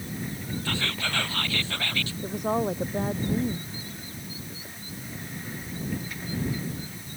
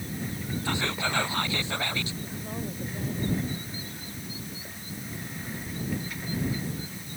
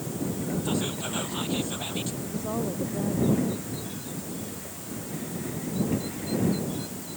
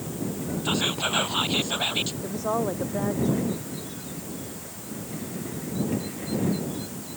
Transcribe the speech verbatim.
It was all like a bad dream.